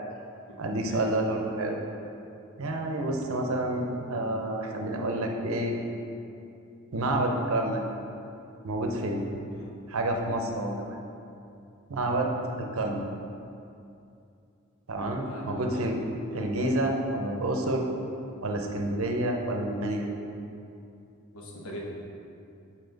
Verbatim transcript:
عندك سؤال ولا أقول لك حاجة؟ يعني بص مثلا آه خليني اقول لك ايه. معبد الكرنك موجود فين؟ حاجه في مصر هو كمان. معبد الكرنك. تمام، موجود في في الجيزه ولا الاقصر ولا اسكندريه ولا المنيا؟ بص انت جيت